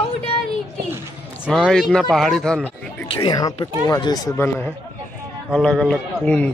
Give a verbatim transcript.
हाँ इतना पहाड़ी था ना। देखिए यहाँ पे कुआं जैसे बना है, अलग अलग कुंड।